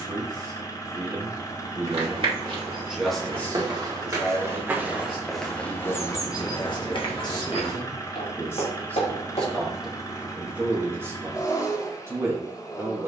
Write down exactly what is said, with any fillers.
truth, freedom, reality, justice, desire and trust, equal, domestic, persuasion, insight, responsibility, ability to spot, to win, no